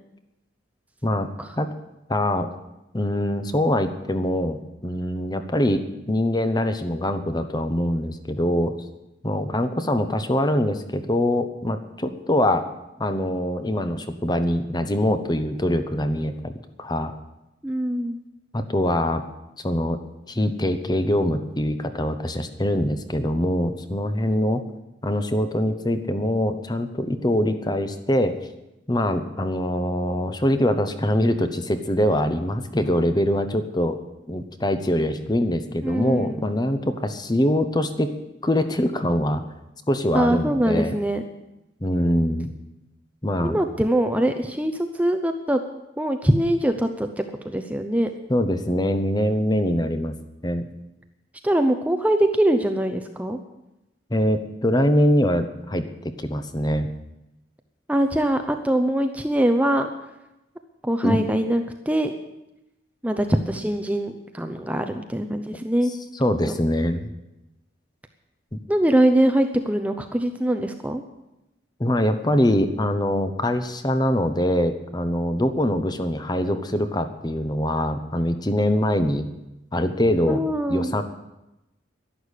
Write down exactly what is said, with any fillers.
まあ、かかった、うん、そうは言っても、うん、やっぱり人間誰しも頑固だとは思うんですけど、もう頑固さも多少あるんですけど、まあ、ちょっとは、あの、今の職場に馴染もうという努力が見えたりとか、うん、あとは、その、非定型業務っていう言い方を私はしてるんですけども、その辺の、あの仕事についても、ちゃんと意図を理解して、まあ、あの正直私から見ると稚拙ではありますけど、レベルはちょっと期待値よりは低いんですけども、うん、まあ、なんとかしようとしてくれてる感は少しはああ、るそうなんですので、ね。うん、今っまあ、てもう、あれ、新卒だった、もういちねん以上経ったってことですよね。そうですね、にねんめになりますね。したらもう後輩できるんじゃないですか？えーっと、来年には入ってきますね。あ、じゃあ、あともういちねんは後輩がいなくて、まだちょっと新人感があるみたいな感じですね。そうですね。なんで来年入ってくるのは確実なんですか？まあ、やっぱり、あの、会社なので、あの、どこの部署に配属するかっていうのは、あの、いちねんまえに、ある程ああ度予ー、算